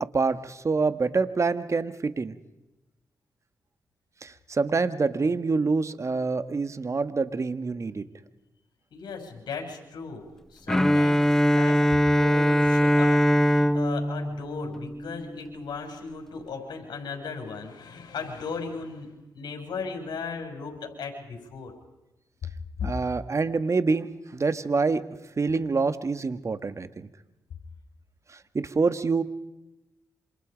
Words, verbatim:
apart so a better plan can fit in. Sometimes the dream you lose uh, is not the dream you needed. Yes, that's true. Sometimes life closes a, a, a door because it wants you to open another one, a door you n- never ever looked at before. Uh, and maybe that's why feeling lost is important, I think. It forces you